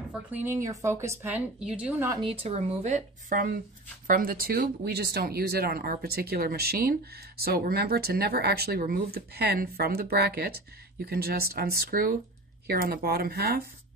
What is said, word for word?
For cleaning your focus pen, you do not need to remove it from, from the tube. We just don't use it on our particular machine. So remember to never actually remove the pen from the bracket. You can just unscrew here on the bottom half